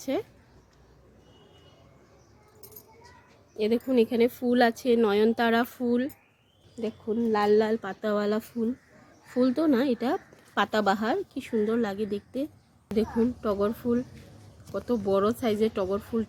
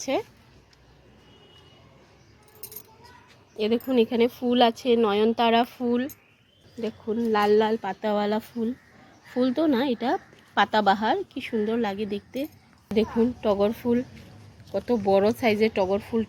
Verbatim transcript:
এ দেখুন এখানে ফুল আছে, নয়নতারা ফুল, দেখুন লাল লাল পাতাওয়ালা ফুল, ফুল তো না এটা পাতাবাহার, কি সুন্দর লাগে দেখতে। দেখুন টগর ফুল, কত বড় সাইজের টগর ফুল।